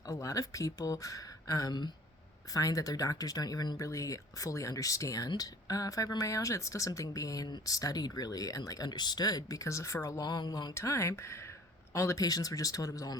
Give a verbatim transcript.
a lot of people um, find that their doctors don't even really fully understand uh, fibromyalgia. It's still something being studied really and like understood, because for a long, long time, all the patients were just told it was all